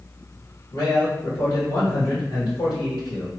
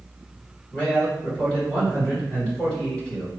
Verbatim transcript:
Real reported one hundred forty-eight killed.